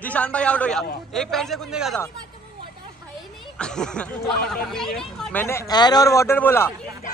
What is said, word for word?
जिशान भाई आउट हो गया, एक पैंट से कूदने का था। मैंने एयर और वाटर बोला।